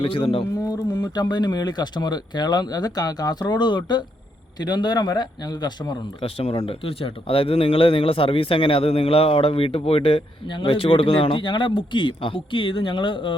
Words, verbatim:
മുന്നൂറ് മുന്നൂറ്റമ്പതിന് മേളിൽ കസ്റ്റമർ കേരളം, അത് കാസർഗോഡ് തൊട്ട് തിരുവനന്തപുരം വരെ ഞങ്ങൾക്ക് കസ്റ്റമർ ഉണ്ട് കസ്റ്റമർ ഉണ്ട് തീർച്ചയായിട്ടും. അതായത് നിങ്ങൾ നിങ്ങളെ സർവീസ് എങ്ങനെ, അത് നിങ്ങൾ അവിടെ വീട്ടിൽ പോയിട്ട് വെച്ച് കൊടുക്കുന്നതാണോ? ഞങ്ങളുടെ ബുക്ക് ചെയ്യും, ബുക്ക് ചെയ്ത് ഞങ്ങൾ